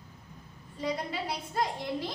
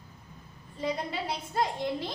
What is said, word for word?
లేదంటే next any